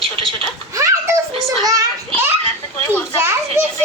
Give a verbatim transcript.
ছোট ছোট